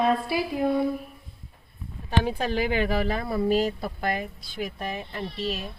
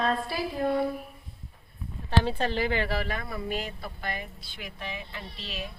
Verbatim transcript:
Stay tune. आता आम्ही चाललोय बेळगावला. मम्मी आहेत, पप्पा आहेत, श्वेता आहे, आंटी आहे.